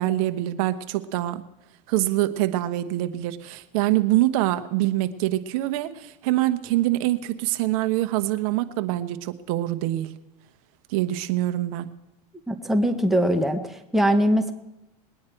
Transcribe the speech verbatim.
ilerleyebilir. Belki çok daha hızlı tedavi edilebilir. Yani bunu da bilmek gerekiyor ve hemen kendini en kötü senaryoyu hazırlamak da bence çok doğru değil diye düşünüyorum ben. Ya, tabii ki de öyle. Yani mesela